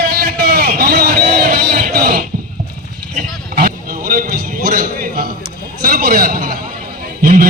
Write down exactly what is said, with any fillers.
சிறப்புரையாற்றுகிறார். இன்று